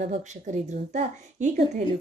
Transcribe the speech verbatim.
ಭಕ್ಷಕರಿದ್ರು ಅಂತ ಈ ಕಥೆಯಲ್ಲಿ